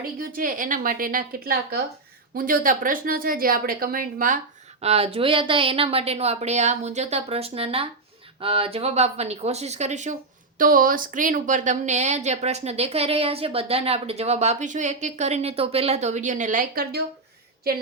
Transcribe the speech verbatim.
પડી ગયું છે એના માટેના કેટલાક મૂંઝવતા પ્રશ્નો છે જે આપણે કમેન્ટમાં જોયા હતા. એના માટેનો આપણે આ મૂંઝવતા પ્રશ્નના જવાબ આપવાની કોશિશ કરીશું. તો સ્ક્રીન ઉપર તમને જે પ્રશ્ન દેખાઈ રહ્યા છે બધાના આપણે જવાબ આપીશું એક એક કરીને. તો પહેલાં તો વિડીયોને લાઇક કરી દો.